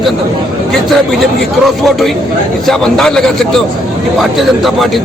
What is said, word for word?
किस तरह बीजेपी की क्रॉस वोट हुई, इससे आप अंदाज लगा सकते हो कि भारतीय जनता पार्टी